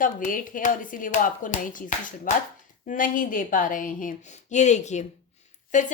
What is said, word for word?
का वेट है और इसीलिए वो आपको नई चीज़ की शुरुआत नहीं दे पा रहे हैं। ये देखिए, फिर से